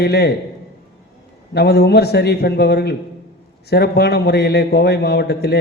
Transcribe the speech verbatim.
நமது உமர் ஷரீஃப் என்பவர்கள் சிறப்பான முறையிலே கோவை மாவட்டத்திலே